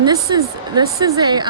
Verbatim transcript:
This is this is a